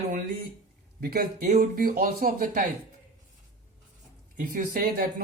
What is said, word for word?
only because A would be also of the type. If you say that no